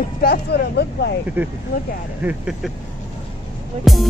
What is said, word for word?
That's what it looked like. Look at it. Look at it.